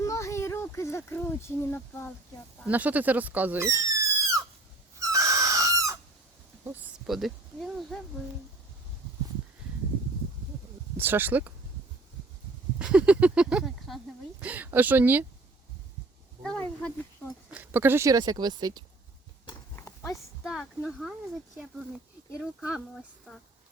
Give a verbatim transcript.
Ноги і руки закручені на палки. На що ти це розказуєш? Господи. Він живий. Шашлик? А що, ні? Давай, вгадуй, що це. Покажи ще раз, як висить. Ось так, ногами зачеплений і руками ось так.